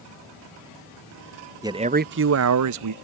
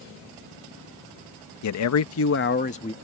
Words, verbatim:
Yet every few hours we